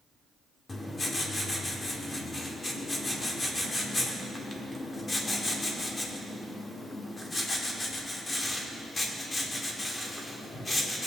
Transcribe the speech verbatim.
(no speech)